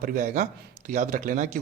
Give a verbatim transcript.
पर भी आएगा। तो याद रख लेना कि